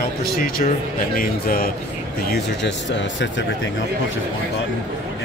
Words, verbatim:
procedure. That means uh, the user just uh, sets everything up, pushes one button,